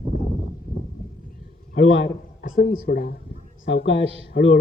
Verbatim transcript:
हळूवार असं सोडा, सावकाश, हळूहळू